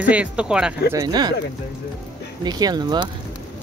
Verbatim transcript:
यस्तो कडा खान्छ हैन लेखिहाल्नु भयो